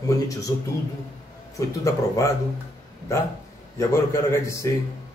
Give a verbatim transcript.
monetizou tudo, foi tudo aprovado, tá? E agora eu quero agradecer